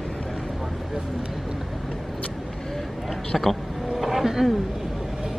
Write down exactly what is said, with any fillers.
Cinq ans. Mmh.